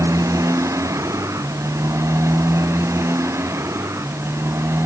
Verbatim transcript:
(no speech)